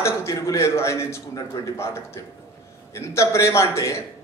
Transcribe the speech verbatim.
పాటకు తిరుగులేదు, ఆయన ఎంచుకున్నటువంటి పాటకు తిరుగు. ఎంత ప్రేమ అంటే